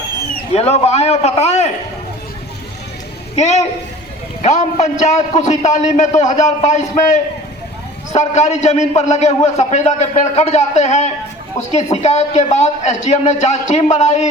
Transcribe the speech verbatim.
ये लोग आए और बताएं कि ग्राम पंचायत कुशीताली में दो हज़ार बाईस में सरकारी जमीन पर लगे हुए सफेदा के पेड़ कट जाते हैं। उसकी शिकायत के बाद एसडीएम ने जांच टीम बनाई।